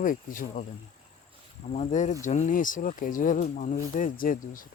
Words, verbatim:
কিছু হবে না। আমাদের জন্য এসেছিল ক্যাজুয়াল মানুষদের যে দুশো